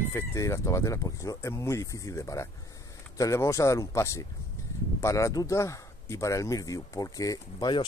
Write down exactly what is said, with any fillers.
infecte las tomateras, porque si no es muy difícil de parar. Entonces le vamos a dar un pase para la tuta y para el mildiu, porque vaya